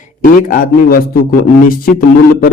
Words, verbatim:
एक आदमी वस्तु को निश्चित मूल्य पर